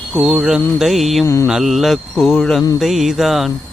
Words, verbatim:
குழந்தையும் நல்ல குழந்தைதான்.